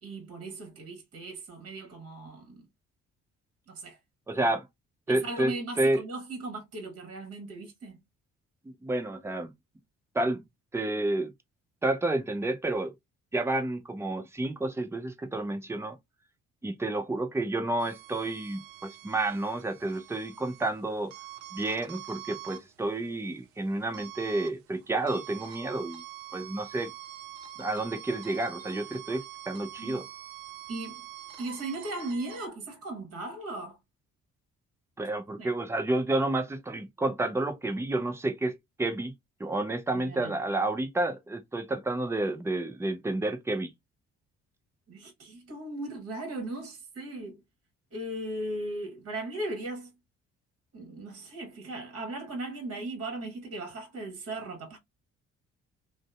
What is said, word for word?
Y por eso es que viste eso, medio como, no sé. O sea, te, es algo te, medio más te, psicológico más que lo que realmente viste. Bueno, o sea, tal, te trato de entender, pero ya van como cinco o seis veces que te lo menciono y te lo juro que yo no estoy pues mal, ¿no? O sea, te lo estoy contando bien porque pues estoy genuinamente friqueado, tengo miedo y pues no sé a dónde quieres llegar, o sea, yo te estoy explicando chido. ¿Y, y eso, ¿y no te da miedo quizás contarlo? Pero porque, o sea, yo, yo nomás estoy contando lo que vi, yo no sé qué, qué vi, yo, honestamente a la, a la, ahorita estoy tratando de, de, de entender qué vi. Es que es todo muy raro, no sé. Eh, para mí deberías, no sé, fijar, hablar con alguien de ahí. Ahora me dijiste que bajaste del cerro, capaz